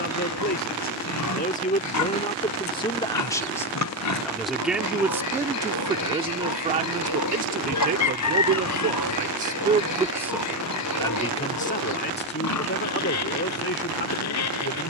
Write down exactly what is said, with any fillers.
those places. Others he would burn up and consume the ashes. Others again he would split into fritters, and their fragments would instantly take the globular film like spilled with soap and be consaturate to whatever other worlds they should happen to meet.